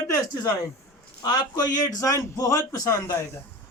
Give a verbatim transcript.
जबरदस्त डिज़ाइन, आपको ये डिज़ाइन बहुत पसंद आएगा।